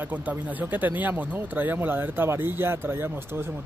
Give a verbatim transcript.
La contaminación que teníamos, ¿no? Traíamos la alerta amarilla, traíamos todo ese montón